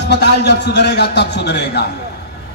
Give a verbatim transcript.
अस्पताल जब सुधरेगा तब सुधरेगा।